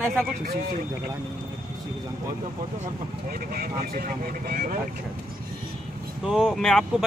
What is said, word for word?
ऐसा कुछ किसी से झगड़ा नहीं है, किसी की जानकारी काम से काम। अच्छा, तो मैं आपको